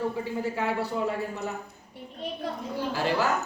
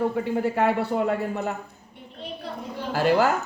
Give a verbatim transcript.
चौकटीमध्ये काय बसवावं लागेल मला? अरे वा,